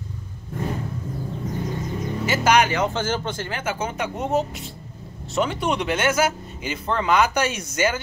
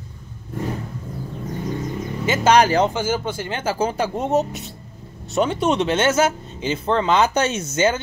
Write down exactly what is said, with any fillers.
Detalhe, ao fazer o procedimento, a conta Google pss, some tudo, beleza? Ele formata e zera de